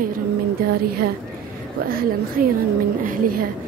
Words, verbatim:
خيرا من دارها وأهلا خيرا من أهلها